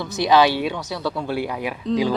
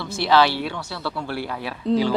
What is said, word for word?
konsumsi air, maksudnya untuk membeli air hmm, di luar.